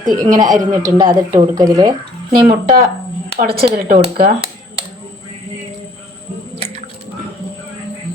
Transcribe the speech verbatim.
ഇങ്ങനെ അരിഞ്ഞിട്ടുണ്ട്, അതിട്ട് കൊടുക്കുക. ഇതിൽ ഇനി മുട്ട ഉടച്ചതിലിട്ട് കൊടുക്കുക.